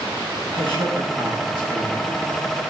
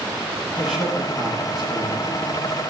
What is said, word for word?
I shook the carpets down.